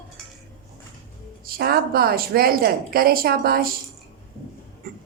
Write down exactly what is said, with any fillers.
शाबाश, well done, करें शाबाश।